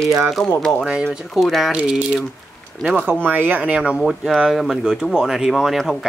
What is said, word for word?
Thì uh, có một bộ này mình sẽ khui ra, thì nếu mà không may á, anh em nào mua uh, mình gửi trúng bộ này thì mong anh em thông cảm.